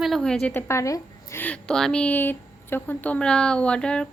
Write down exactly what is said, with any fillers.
মেলা হয়ে যেতে পারে। তো আমি যখন তোমরা অর্ডার